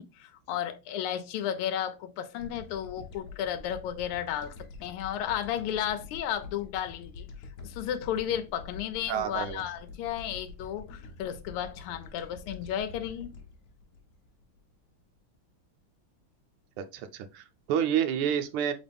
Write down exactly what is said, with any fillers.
और इलायची वगैरह आपको पसंद है तो वो कूट कर अदरक वगैरह डाल सकते हैं, और आधा गिलास ही आप दूध डालेंगी। उसे थोड़ी देर पकने दें, आधा उबाल आ गिलास। जाए एक दो, फिर उसके बाद छान कर बस एंजॉय करेंगे। अच्छा अच्छा। तो ये ये इसमें